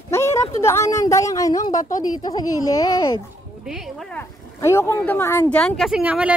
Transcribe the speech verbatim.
Mahirap to daanan dahil ang ano, ang bato dito sa gilid. Hindi, wala. Ayokong dumaan dyan kasi nga malalaman.